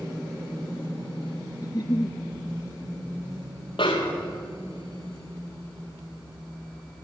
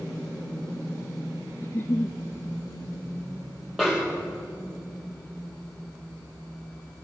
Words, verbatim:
(no speech)